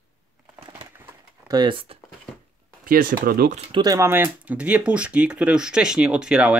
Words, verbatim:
To jest pierwszy produkt. Tutaj mamy dwie puszki, które już wcześniej otwierałem.